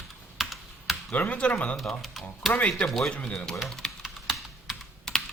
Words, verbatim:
넓은 자를 만난다. 어, 그러면 이때 뭐 해주면 되는 거예요?